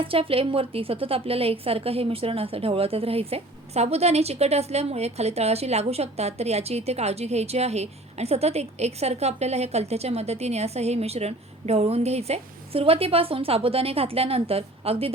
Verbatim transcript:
गॅसच्या फ्लेमवरती सतत आपल्याला एकसारखं हे मिश्रण असं ढवळतच राहायचं आहे. साबुदाणे चिकट असल्यामुळे खाली तळाशी लागू शकतात, तर याची इथे काळजी घ्यायची आहे. आणि सतत एक एकसारखं आपल्याला हे कलथ्याच्या मदतीने असं हे मिश्रण ढवळून घ्यायचं आहे. सुरुवातीपासून साबुदाणे घातल्यानंतर अगदी